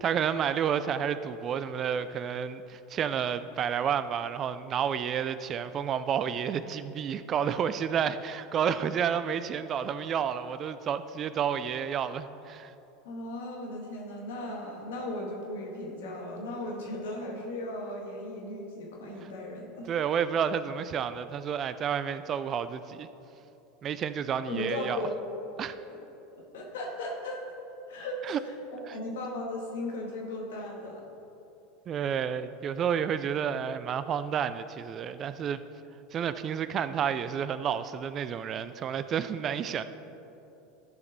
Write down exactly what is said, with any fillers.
他可能买六合彩还是赌博什么的，可能欠了百来万吧，然后拿我爷爷的钱疯狂爆我爷爷的金币，搞得我现在搞得我现在都没钱找他们要了，我都找直接找我爷爷要了。啊，我的天呐，那那我就不予评价了。那我觉得还是要严以律己，宽以待人的。对，我也不知道他怎么想的，他说哎，在外面照顾好自己，没钱就找你怎么爷爷要。照顾？啊，你爸爸的心可真够大的。对，有时候也会觉得哎蛮荒诞的，其实，但是真的平时看他也是很老实的那种人，从来真难以想